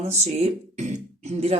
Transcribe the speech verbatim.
Sì, direi